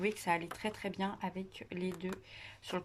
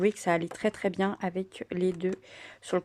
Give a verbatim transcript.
que ça allait très très bien avec les deux sur le